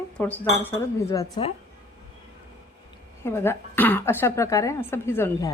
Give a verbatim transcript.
थोडंसं जाडसरच भिजवायचं आहे. हे बघा अशा प्रकारे असं भिजवून घ्या.